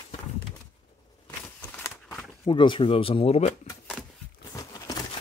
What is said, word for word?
We'll go through those in a little bit.